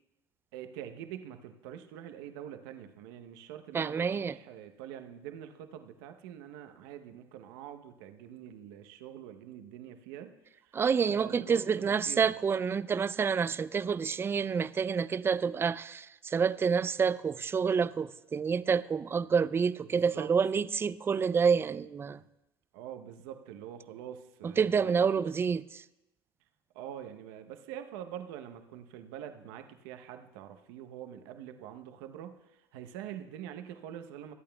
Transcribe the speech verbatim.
آه، تعجبك ما تضطريش تروحي لاي دوله تانية، فاهماني؟ يعني مش شرط ان انا فاهماه. اروح آه، ايطاليا. يعني من ضمن الخطط بتاعتي ان انا عادي ممكن اقعد وتعجبني الشغل ويعجبني الدنيا فيها اه يعني ممكن آه، تثبت واستقر فيها. نفسك، وان انت مثلا عشان تاخد الشنجن محتاج انك انت تبقى ثبت نفسك وفي شغلك وفي دنيتك ومأجر بيت وكده، فاللي هو بالظبط. ليه تسيب كل ده يعني ما اه بالظبط، اللي هو خلاص وتبدأ من اول اه وجديد. آه، يعني ب- بس هي برضه لما تكون في البلد معاكي فيها حد تعرفيه وهو من قبلك وعنده خبرة، هيسهل الدنيا عليكي خالص، غير لما